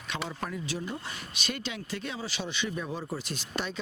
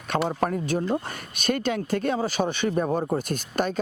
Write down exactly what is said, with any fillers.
খাবার পানির জন্য সেই ট্যাঙ্ক থেকে আমরা সরাসরি ব্যবহার করেছি। তাই